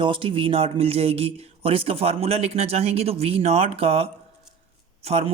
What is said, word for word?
Velocity we not मिल जाएगी। और इसका फार्मूला लिखना चाहेंगे तो वी नॉट का फार्मूला